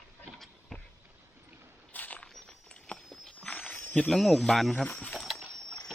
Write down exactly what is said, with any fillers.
เห็ดละโงกบานครับ